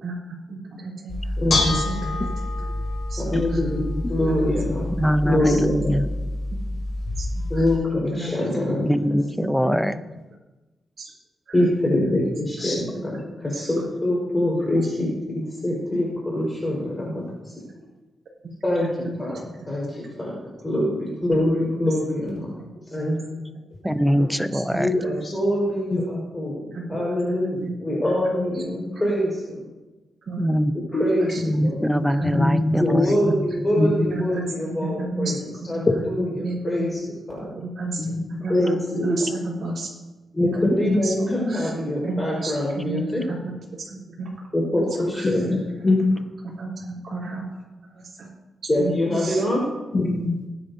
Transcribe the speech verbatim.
Hallelujah. Thank you, Lord. Iperereishenda kasoto borikiti sete koroshondarabakasi. Thank you, Father. Thank you, Father. Glory, glory, glory, and honor. Thank you. Thank you, Lord. You are holy, you are holy. Hallelujah. We honor you, we praise you, Mm, we praise you, There's Lord. nobody like you, You're Lord. worthy, worthy, worthy of all praise. Hallelujah. Praise you, Father. Praise you, Father. Nicolina, you can have your background music. Yeah, do you have it on?